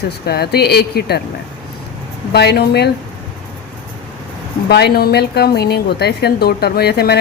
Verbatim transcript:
उसका, तो ये एक ही टर्म है। बाइनोमियल बाइनोमियल का मीनिंग होता है इसके अंदर दो टर्म है, जैसे मैंने